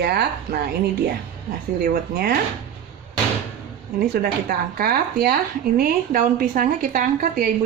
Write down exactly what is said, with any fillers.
Ya, nah ini dia nasi liwetnya. Ini sudah kita angkat ya. Ini daun pisangnya kita angkat ya Ibu